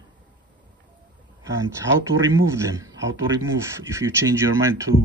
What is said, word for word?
and how to remove them, how to remove if you change your mind to